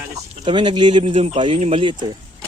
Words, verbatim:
Kami naglilim doon pa, yun yung maliit eh.